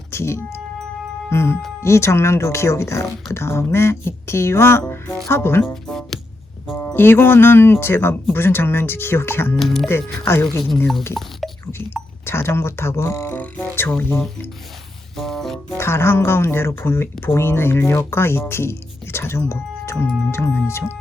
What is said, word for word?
티. 음, 이 장면도 기억이 나요. 그 다음에 이티와 화분. 이거는 제가 무슨 장면인지 기억이 안 나는데, 아, 여기 있네, 여기. 여기. 자전거 타고 저희 달 한가운데로 보이, 보이는 엘리엇과 이티. 자전거. 좀 있는 장면이죠.